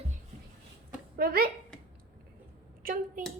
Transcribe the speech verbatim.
Rabbit jumping.